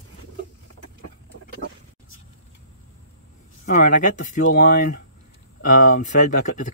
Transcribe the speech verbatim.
Alright, I got the fuel line um, fed back up to the